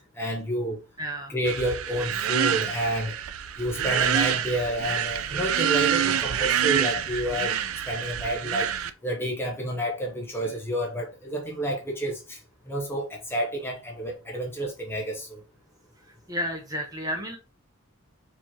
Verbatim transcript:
and you Yeah. create your own food and you spend a night there and uh, you know it's like it's compulsory like you are spending a night like the day camping or night camping choice is yours but it's a thing like which is you know so exciting and, and adventurous thing I guess so. Yeah, exactly. I mean,